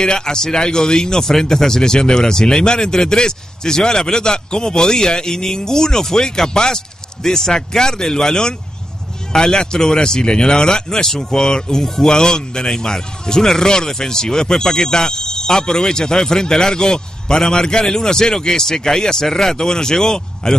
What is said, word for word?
era hacer algo digno frente a esta selección de Brasil. Neymar entre tres se llevaba la pelota como podía y ninguno fue capaz de sacarle el balón al astro brasileño. La verdad, no es un jugador, un jugadón de Neymar, es un error defensivo. Después Paquetá aprovecha esta vez frente al arco para marcar el uno a cero que se caía hace rato. Bueno, llegó a los